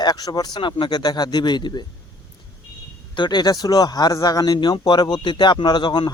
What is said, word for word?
একশো পার্সেন্ট আপনাকে দেখা দিবেই দিবে। তো এটা ছিল হার জাগানির নিয়ম। পরবর্তীতে আপনারা যখন